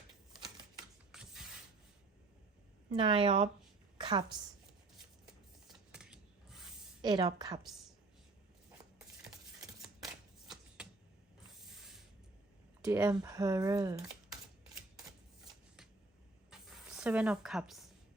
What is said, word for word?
Nine of Cups, Eight of Cups, the Emperor, Seven of Cups,